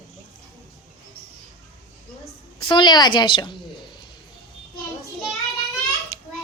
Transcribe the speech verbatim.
શું લેવા જશો?